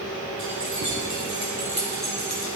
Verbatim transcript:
(no speech)